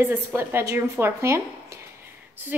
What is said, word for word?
This is a split bedroom floor plan. So